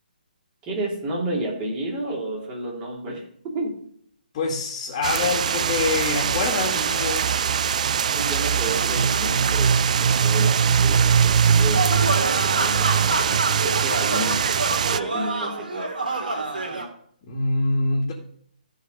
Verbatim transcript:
¿Quieres nombre y apellido o solo nombre? Pues, a ver, ¿qué te acuerdas? No sé. Pues yo me acuerdo del nombre y luego el apellido. El apellido es como Echeverría, pero no sé qué. Mm,